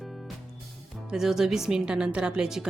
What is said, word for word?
तर जवळजवळ वीस मिनिटानंतर आपले चिकन